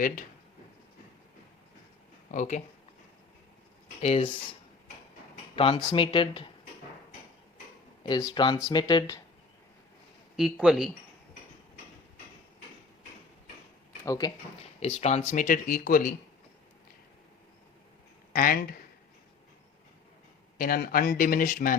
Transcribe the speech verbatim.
Z, okay, is transmitted is transmitted equally, okay, is transmitted equally and in an undiminished manner.